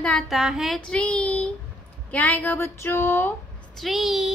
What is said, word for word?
आता है थ्री। क्या आएगा बच्चों? थ्री।